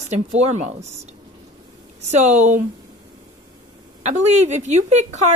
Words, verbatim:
first and foremost. So I believe if you pick cards